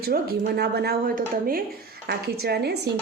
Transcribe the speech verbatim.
ખીચડો ઘીમાં ના બનાવો હોય તો તમે આ ખીચડાને સિંગ